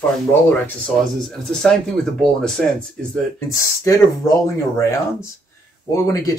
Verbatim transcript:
foam roller exercises. And it's the same thing with the ball in a sense, is that instead of rolling around, what we want to get